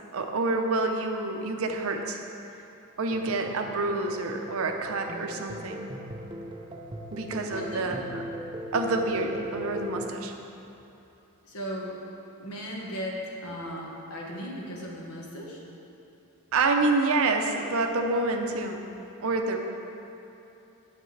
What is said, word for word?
or, or will you, you get hurt, or you get a bruise or, or a cut or something because of the of the beard or the mustache. So men get uh, acne because of the mustache? I mean, yes, but the woman too, or the